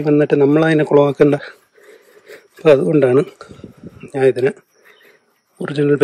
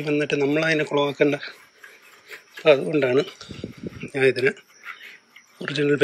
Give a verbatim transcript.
വന്നിട്ട് നമ്മളതിനെ കുളമാക്കേണ്ട. അപ്പോൾ അതുകൊണ്ടാണ് ഞാൻ ഇതിനെ ഒറിജിനൽ